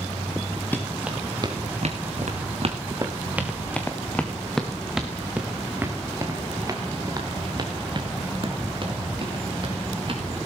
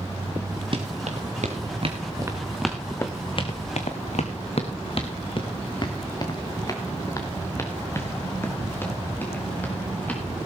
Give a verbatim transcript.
(no speech)